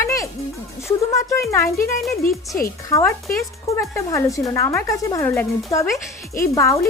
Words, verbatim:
মানে শুধুমাত্র ওই নাইনটি নাইনে দিচ্ছেই, খাওয়ার টেস্ট খুব একটা ভালো ছিল না, আমার কাছে ভালো লাগেনি। তবে এই বাউলি